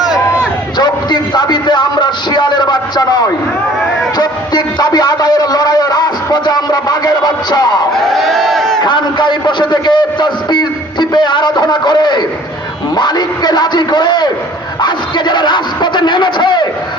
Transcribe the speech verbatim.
যৌক্তিক দাবিতে আমরা শিয়ালের বাচ্চা নই, যৌক্তিক দাবি আদায়ের লড়াইয়ে রাজপথে আমরা বাঘের বাচ্চা। খানকায় বসে থেকে তাসবিহ টিপে আরাধনা করে মালিককে রাজি করে আজকে যারা রাজপথে নেমেছে